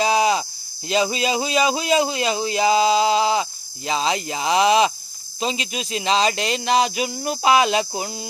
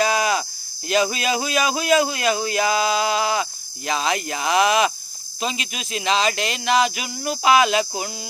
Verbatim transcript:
యహు యహు యహు యహు యహు yeah yeah yeah తొంగి చూసి నాడే నా జున్ను పాలకుండ